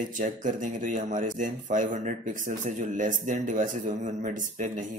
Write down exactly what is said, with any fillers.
check कर देंगे तो ये हमारे देन फाइव हंड्रेड पिक्सल से जो लेस देन डिवाइसेस होंगे उनमें डिस्प्ले नहीं